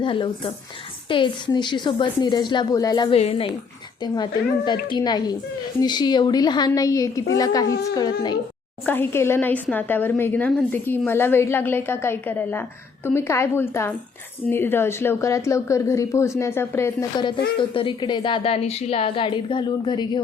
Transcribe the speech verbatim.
झालं होतं. तेच निशीसोबत नीरजला बोलायला वेळ नाही, तेव्हा ते म्हणतात की नाही, निशी एवढी लहान नाही आहे की तिला काहीच कळत नाही, काही केलं नाहीस ना. त्यावर मेघना म्हणते की मला वेळ लागलं आहे का काही करायला, तुम्ही काय बोलता. नीरज लवकरात लवकर घरी पोहोचण्याचा प्रयत्न करत असतो, तर इकडे दादा निशीला गाडीत घालून घरी घेऊन